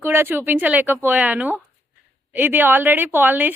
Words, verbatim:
కూడా చూపించలేకపోయాను. ఇది already pollination